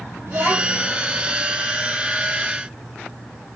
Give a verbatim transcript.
Yeah.